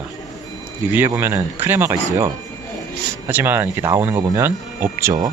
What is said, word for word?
이 위에 보면은 크레마가 있어요. 하지만 이렇게 나오는 거 보면 없죠.